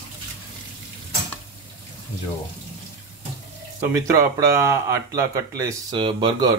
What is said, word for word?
જો તો મિત્રો આપણા આટલા કટલેસ બર્ગર